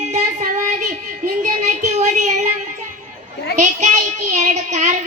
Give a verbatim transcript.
ಸವಾರಿ ನಿಂದೆ ನೈತಿ ಓದಿ ಎಲ್ಲ ಏಕಾಏಕಿ ಎರಡು ಕಾರು